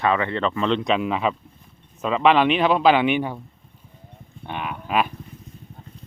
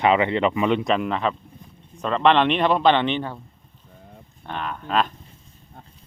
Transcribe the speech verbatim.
ข่าวอะไรเดี๋ยวเรามาลุ้นกันนะครับสำหรับบ้านหลังนี้นะครับบ้านหลังนี้นะครับอ่านะ